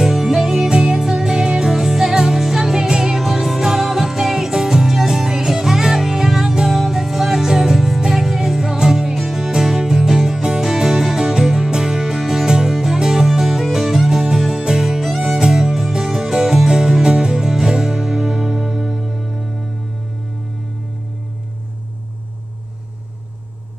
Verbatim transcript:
(no speech)